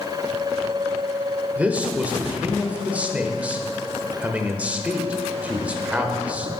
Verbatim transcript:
This was the king of the snakes coming in state to his palace.